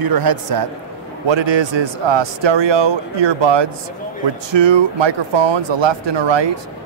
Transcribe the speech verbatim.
computer headset. What it is is uh, stereo earbuds with two microphones, a left and a right,